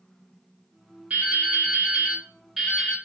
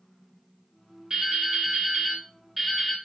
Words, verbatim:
(no speech)